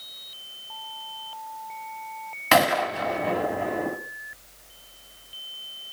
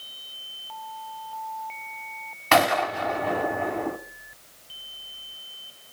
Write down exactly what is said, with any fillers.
(no speech)